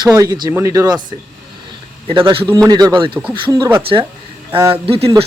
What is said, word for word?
সহই কিনছি, মনিটরও আছে। এটা দা শুধু মনিটর বাজাইতো, খুব সুন্দর বাচ্চা, দুই তিন বছর